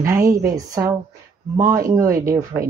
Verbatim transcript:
Nay về sau mọi người đều phải